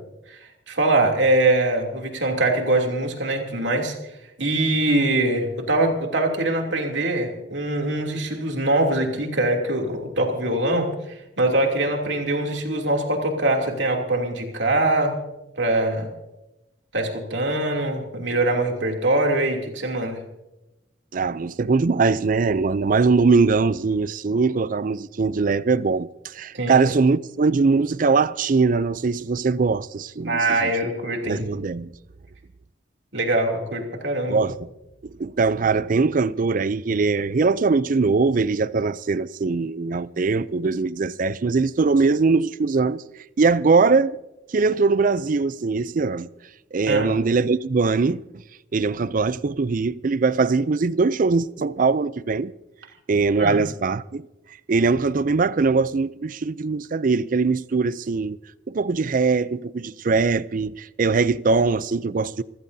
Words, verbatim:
Te falar, é, eu vi que você é um cara que gosta de música, né, e tudo mais. E eu tava, eu tava querendo aprender um- uns estilos novos aqui, cara, que eu toco violão, mas eu tava querendo aprender uns estilos novos pra tocar. Você tem algo pra me indicar, pra tá escutando, melhorar meu repertório aí? O que que você manda? Ah, a música é bom demais, né? Ainda mais um domingãozinho assim, colocar uma musiquinha de leve é bom. Cara, eu sou Sim. muito fã de música latina, não sei se você gosta, assim, desses Ah, ritmos eu curto, mais hein? modernos. Legal, eu curto pra caramba. Gosta? Então, cara, tem um cantor aí que ele é relativamente novo, ele já tá na cena, assim, há um tempo, dois mil e dezessete, mas ele estourou mesmo nos últimos anos. E agora que ele entrou no Brasil, assim, esse ano. É, o nome Ah, dele é Bad Bunny, ele é um cantor lá de Porto Rico, ele vai fazer, inclusive, dois shows em São Paulo ano que vem, é, no Allianz ah, Parque. Ele é um cantor bem bacana, eu gosto muito do estilo de música dele, que ele mistura, assim, um pouco de rap, um pouco de trap, é, o reggaeton, assim, que eu gosto de